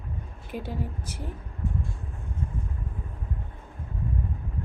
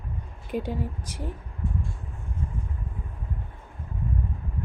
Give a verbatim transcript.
কেটে নিচ্ছি।